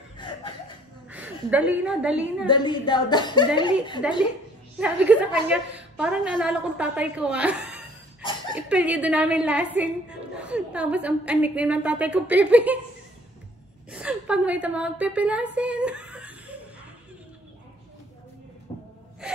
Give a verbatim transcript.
Dali na, dali na. Dali daw, dali. Dali, dali. Sabi ko sa kanya, parang naalala kong tatay ko ah. Ipelyido namin Lasin. Tapos ang, ang nickname ng tatay ko, Pepe. Pag may tumawag, Pepe Lasin.